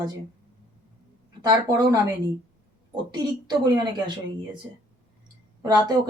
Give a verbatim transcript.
আছে, তারপরেও নামেনি, অতিরিক্ত পরিমাণে গ্যাস হয়ে গিয়েছে। রাতে ওকে